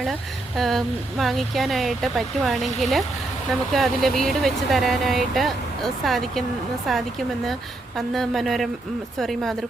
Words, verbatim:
വാങ്ങിക്കാനായിട്ട് പറ്റുവാണെങ്കിൽ നമുക്ക് അതിൽ വീട് വെച്ച് തരാനായിട്ട് സാധിക്കും സാധിക്കുമെന്ന് അന്ന് മനോരമ സോറി മാതൃഭൂമി